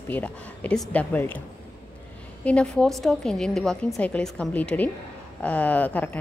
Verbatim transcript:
speed. It is doubled. In a four-stroke engine, the working cycle is completed in uh, correct